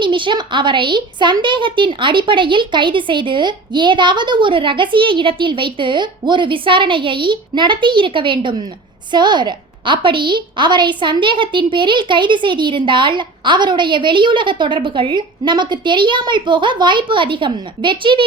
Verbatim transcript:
நிமிஷம் அவரை சந்தேகத்தின் அடிப்படையில் கைது செய்து ஏதாவது ஒரு ரகசிய இடத்தில் வைத்து ஒரு விசாரணையை நடத்தி இருக்க வேண்டும் சார். அப்படி அவரை சந்தேகத்தின் பேரில் கைது செய்திருந்தால் அவருடைய வெளியுலக தொடர்புகள் நமக்கு தெரியாமல் போக வாய்ப்பு அதிகம். வெற்றி